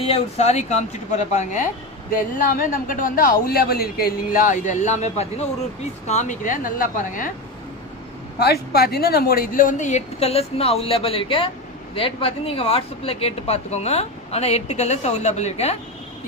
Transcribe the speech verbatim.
ஒரு சாரி காமிச்சிட்டு போகிற பாருங்க. இது எல்லாமே நம்மக்கிட்ட வந்து அவைலபிள் இருக்கு இல்லைங்களா. இது எல்லாமே பார்த்தீங்கன்னா ஒரு ஒரு பீஸ் காமிக்கிறேன், நல்லா பாருங்க. ஃபர்ஸ்ட் பார்த்தீங்கன்னா நம்மளோட இதில் வந்து எட்டு கலர்ஸ்மே அவைலபிள் இருக்கு. ரேட் பார்த்தீங்கன்னா நீங்கள் வாட்ஸ்அப்பில் கேட்டு பார்த்துக்கோங்க. ஆனால் எட்டு கலர்ஸ் அவைலபிள் இருக்கு.